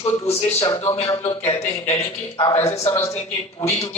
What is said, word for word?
तो दूसरे शब्दों में हम लोग कहते हैं, यानी कि आप ऐसे समझते हैं कि पूरी दुनिया